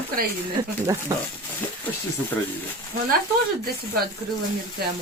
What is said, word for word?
України. Да. Почти з України. Вона теж для себе відкрила мір тему.